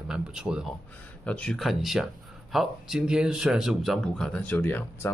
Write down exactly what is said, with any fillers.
蛮不错的哈，要去看一下。好，今天虽然是五张普卡，但是有两张